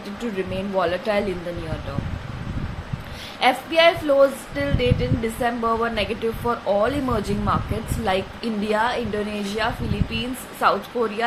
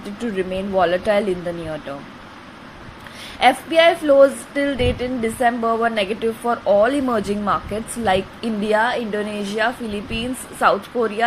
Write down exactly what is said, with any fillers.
to remain volatile in the near term. F P I flows till date in December were negative for all emerging markets like India, Indonesia, Philippines, South Korea,